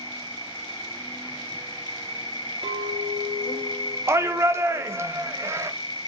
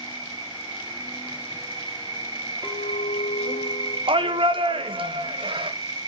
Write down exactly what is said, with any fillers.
Are you ready?